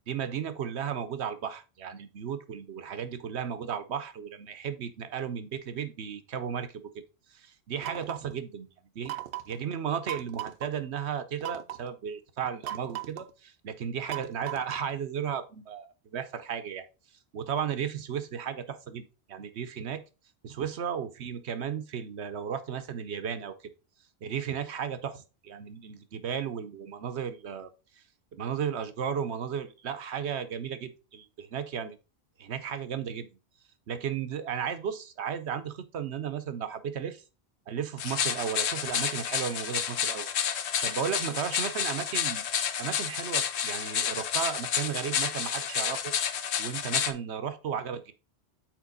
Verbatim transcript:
دي مدينه كلها موجوده على البحر، يعني البيوت وال- والحاجات دي كلها موجوده على البحر، ولما يحب يتنقلوا من بيت لبيت بيركبوا مركب وكده. دي حاجه تحفه جدا يعني. دي هي دي من المناطق اللي مهدده انها تغرق بسبب ارتفاع الامواج وكده، لكن دي حاجه انا عايز أ- عايز ازورها لما بيحصل حاجه يعني. وطبعا الريف السويسري حاجه تحفه جدا، يعني الريف هناك في سويسرا، وفي كمان في ال- لو رحت مثلا اليابان او كده، الريف هناك حاجه تحفه يعني. الجبال وال- ومناظر مناظر الاشجار ومناظر، لا حاجه جميله جدا هناك يعني. هناك حاجه جامده جدا. لكن د- انا عايز، بص، عايز عندي خطه ان انا مثلا لو حبيت الف الف في مصر الاول، اشوف الاماكن الحلوه الموجوده في مصر الاول. طب بقول لك، ما تعرفش مثلا اماكن اماكن حلوه يعني رحتها، مكان غريب مثلا ما حدش يعرفه وانت مثلا رحته وعجبك جدا؟